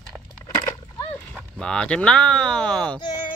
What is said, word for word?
Bỏ chấm nào.